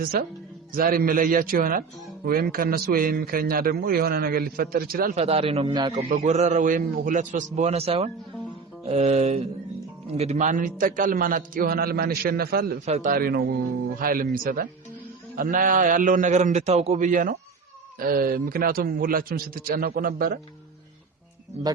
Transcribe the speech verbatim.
ሰብ ዛሬ መለያቸው ይሆናል ወይም ከነሱ ወይም ከኛ ደግሞ የሆነ ነገር ሊፈጠር ይችላል ፈጣሪ ነው የሚያውቀው በጎረረ ወይም ሁለት ሶስት በሆነ ሳይሆን እንግዲህ ማን ይተካል ማን አጥቂ ይሆናል ማን ይሸነፋል ፈጣሪ ነው ኃይል የሚሰጠን እና ያለው ነገር እንድታውቁ ብዬ ነው ምክንያቱም ሁላችሁም ስትጨነቁ ነበር